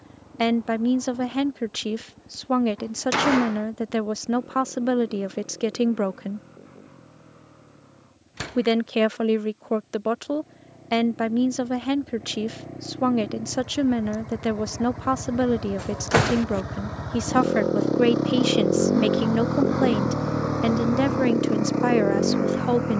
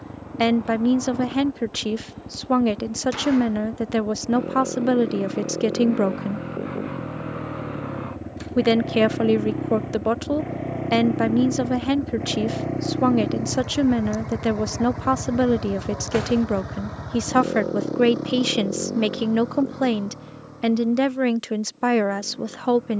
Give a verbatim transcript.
and by means of a handkerchief swung it in such a manner that there was no possibility of its getting broken. We then carefully recorked the bottle, and by means of a handkerchief swung it in such a manner that there was no possibility of its getting broken. He suffered with great patience, making no complaint, and endeavoring to inspire us with hope and